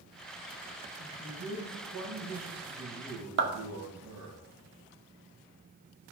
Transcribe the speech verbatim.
Which one gives the you